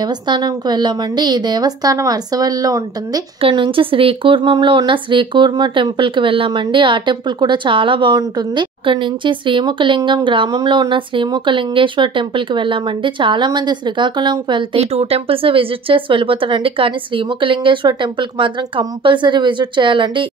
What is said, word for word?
దేవస్థానంకి వెళ్ళామండి. ఈ దేవస్థానం అరసవల్లిలో ఉంటుంది. ఇక్కడ నుంచి శ్రీకూర్మంలో ఉన్న శ్రీకూర్మ టెంపుల్ కి వెళ్ళామండి. ఆ టెంపుల్ కూడా చాలా బాగుంటుంది. అక్కడ నుంచి శ్రీముఖలింగం గ్రామంలో ఉన్న శ్రీముఖలింగేశ్వర టెంపుల్ కి వెళ్ళామండి. చాలా మంది శ్రీకాకుళంకి వెళ్తే ఈ టూ టెంపుల్స్ విజిట్ చేసి వెళ్ళిపోతారండి. కానీ శ్రీముఖలింగేశ్వర టెంపుల్ కి మాత్రం కంపల్సరీ విజిట్ చేయాలండి.